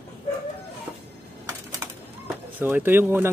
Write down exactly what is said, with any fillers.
So ito yung unang